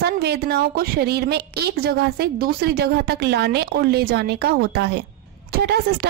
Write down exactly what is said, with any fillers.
स्तन वेदनाओं को शरीर में एक जगह से दूसरी जगह तक लाने और ले जाने का होता है। छठा सिस्टम